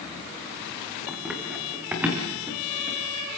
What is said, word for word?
(no speech)